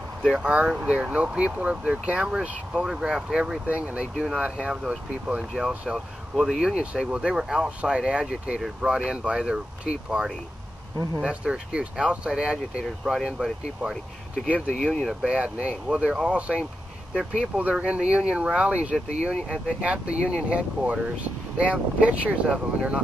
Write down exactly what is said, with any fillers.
There are there are no people. Their cameras photographed everything, and they do not have those people in jail cells. Well, the unions say, well, they were outside agitators brought in by the Tea Party. Mm-hmm. That's their excuse. Outside agitators brought in by the Tea Party to give the union a bad name. Well, they're all same. They're people that are in the union rallies at the union at the, at the union headquarters. They have pictures of them, and they're not.